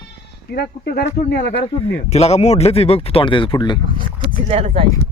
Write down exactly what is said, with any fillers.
तिला कुठे घरात सोडून याला घरात सोडून तिला का मोडलं ती बघ तोंड त्याचं पुढलं